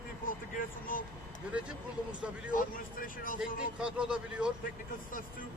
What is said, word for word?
People to get us to know. Yönetim kurulumuz da biliyor. Teknik kadro da biliyor. Technical staff too.